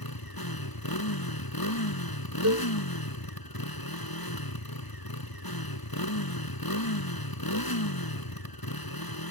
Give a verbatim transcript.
(no speech)